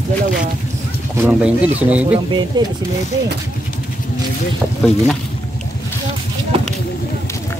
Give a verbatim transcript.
Dalawa. Kurang twenty, nineteen. Kurang twenty, nineteen. Pwede na.